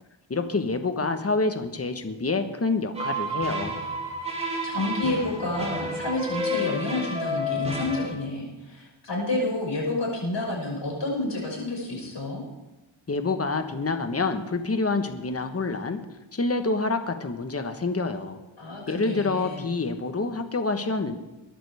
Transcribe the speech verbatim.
이렇게 예보가 사회 전체의 준비에 큰 역할을 해요. 장기예보가 사회 전체에 영향을 준다는 게 인상적이네. 반대로 예보가 빗나가면 어떤 문제가 생길 수 있어? 예보가 빗나가면 불필요한 준비나 혼란, 신뢰도 하락 같은 문제가 생겨요. 아, 예를 들어 그래. 비예보로 학교가 쉬었는